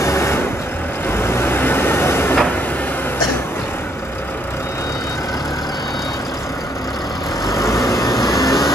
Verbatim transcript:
(no speech)